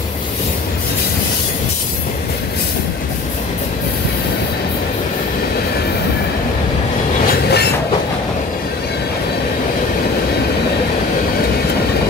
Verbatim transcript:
(no speech)